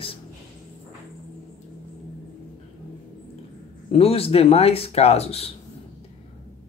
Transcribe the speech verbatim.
Nos demais casos,